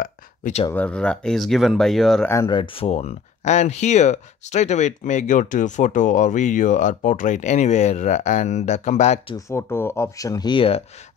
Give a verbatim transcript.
whichever is given by your Android phone. And here straight away it may go to photo or video or portrait anywhere and come back to photo option here,